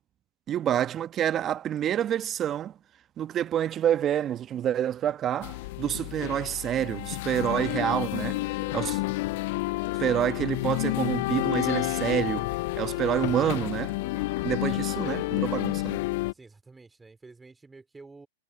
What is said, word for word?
E o Batman, que era a primeira versão do que depois a gente vai ver nos últimos dez anos pra cá, do super-herói sério, do super-herói real, né? É o super-herói que ele pode ser corrompido, mas ele é sério. É o super-herói humano, né? E depois disso, né? Virou bagunça. Sim, exatamente, né? Infelizmente, meio que o